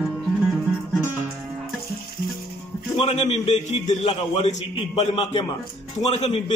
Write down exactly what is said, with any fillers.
Tungana min be ki delila ka wari ci I balima kema. Tungana min be